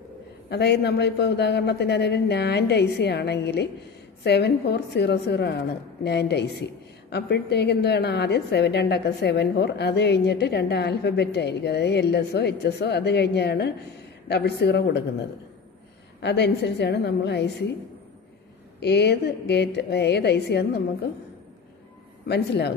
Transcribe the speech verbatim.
അതായത് നമ്മളിപ്പോൾ ഉദാഹരണത്തിന് അതൊരു നാൻഡ് ഐ സി ആണെങ്കിൽ സെവൻ ഫോർ സീറോ സീറോ ആണ് നാൻഡ് ഐ സി. അപ്പോഴത്തേക്ക് എന്താണ് ആദ്യം സെവൻ രണ്ടക്ക സെവൻ ഫോർ, അത് കഴിഞ്ഞിട്ട് രണ്ട് ആൽഫബറ്റ് ആയിരിക്കും, അതായത് എൽ എസോ എച്ച് എസോ, അത് കഴിഞ്ഞാണ് ഡബിൾ സീറോ കൊടുക്കുന്നത്. അതനുസരിച്ചാണ് നമ്മൾ ഐ സി ഏത് ഗേറ്റ് ഏത് ഐ സി ആണെന്ന് നമുക്ക് മനസ്സിലാവും.